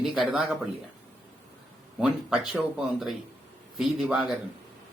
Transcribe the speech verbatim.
ഇനി കരുനാഗപ്പള്ളിയാണ്. മുൻ ഭക്ഷ്യ വകുപ്പ് മന്ത്രി സി ദിവാകരൻ